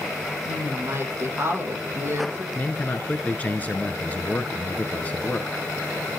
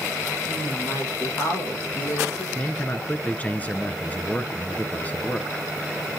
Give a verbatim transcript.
Men cannot quickly change their methods of working and get those at work.